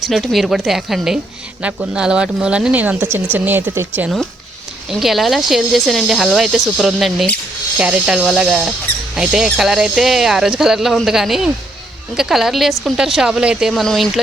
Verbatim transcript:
వచ్చినట్టు మీరు కూడా తేకండి. నాకున్న అలవాటు మూలాన్ని నేను అంత చిన్న చిన్నవి అయితే తెచ్చాను. ఇంకా ఎలా ఎలా షేర్ చేశానండి. హల్వా అయితే సూపర్ ఉందండి, క్యారెట్ హల్వాలాగా. అయితే కలర్ అయితే ఆరెంజ్ కలర్లో ఉంది, కానీ ఇంకా కలర్లు వేసుకుంటారు షాపులో అయితే. మనం ఇంట్లో